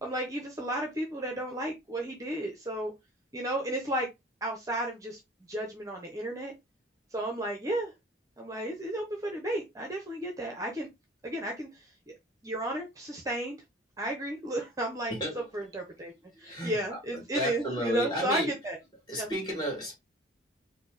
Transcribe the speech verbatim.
I'm like, yeah, there's a lot of people that don't like what he did. So, you know, and it's like outside of just judgment on the internet. So I'm like, yeah, I'm like, it's, it's open for debate. I definitely get that. I can, again, I can, Your Honor, sustained. I agree. Look, I'm like, it's up for interpretation. Yeah, it, it is. You know, so I, mean, I get that. Speaking of